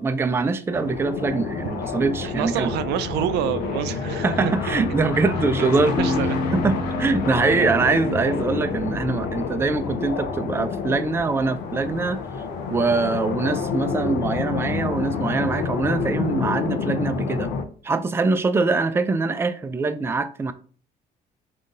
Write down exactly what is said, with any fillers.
ما اتجمعناش كده قبل كده في لجنة يعني، ما حصلتش احنا يعني اصلا ما كان. خرجناش خروجه بالمنظر. ده بجد مش هزار. اشتغل. ده حقيقي. انا عايز عايز اقول لك ان احنا ما... انت دايما كنت انت بتبقى في لجنة وانا في لجنة و... وناس مثلا معينة معايا وناس معينة معاك، عمرنا تلاقيهم قعدنا في لجنة قبل كده. حتى صاحبنا الشاطر ده انا فاكر ان انا اخر لجنة قعدت معاه